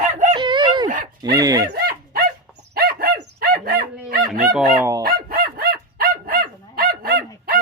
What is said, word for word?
นี่อันนี้ก็